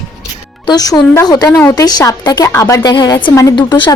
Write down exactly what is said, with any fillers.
তো সন্ধ্যা হতে না হতেই সাপটাকে আবার দেখা গেছে, মানে দুটো সাপ